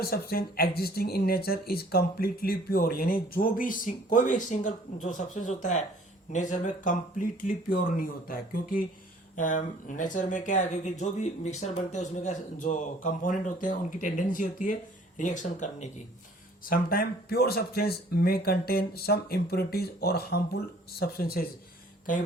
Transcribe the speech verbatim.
Substance existing in nature is completely pure, यानी जो भी कोई भी एक सिंगल जो सब्सटेंस होता है नेचर में कंप्लीटली प्योर नहीं होता है, क्योंकि नेचर में क्या है, क्योंकि जो भी मिक्सर बनते हैं उसमें क्या जो कंपोनेंट होते हैं उनकी टेंडेंसी होती है रिएक्शन करने की। समटाइम प्योर सब्सटेंस में कंटेन सम इम्प्योरिटीज और हार्मफुल सब्सटेंसेज,